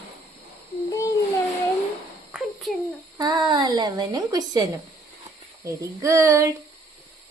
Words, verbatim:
ആ ലവനും കുശനും. Very good.